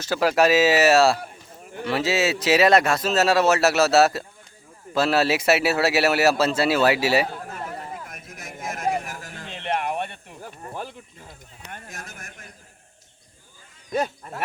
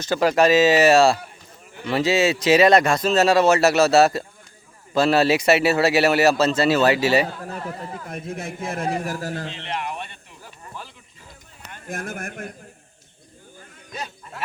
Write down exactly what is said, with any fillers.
अशा प्रकारे म्हणजे चेहऱ्याला घासून जाणारा बॉल टाकला होता, पण लेग साईडने थोडा गेल्यामुळे पंचांनी वाईट दिलाय.